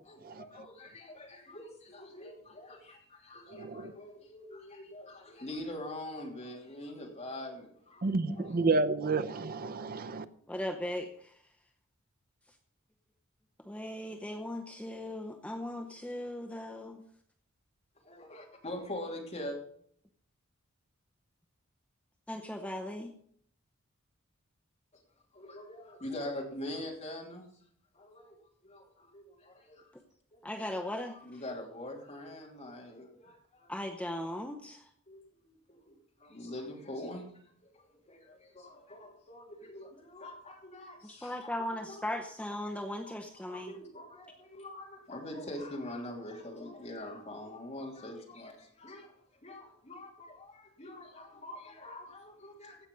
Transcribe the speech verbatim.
Nigga, wrong, bitch. We ain't the vibe. You got it, bitch. What up, Big? Wait, they want to. I want to, though. What part of the cat? Central Valley. You got a man down there? I got a what? You got a boyfriend? Like, I don't. You looking for one? I feel like I want to start soon. The winter's coming. I've been texting my number so we can get on the phone. I want to say too much.